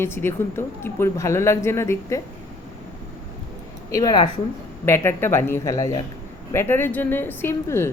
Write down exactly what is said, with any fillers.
দেখুন তো কি ভালো লাগছে না দেখতে। এবার আসুন ব্যাটারটা বানিয়ে ফেলা যাক। ব্যাটারের জন্য সিম্পল